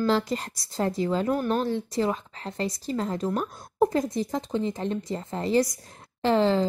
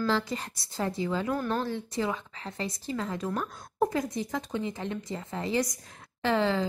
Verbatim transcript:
ما كي حتستفادي والو نون لتي روحك بحفايس كيما هادوما وبيرديكا تكوني تعلمتي عفايس أه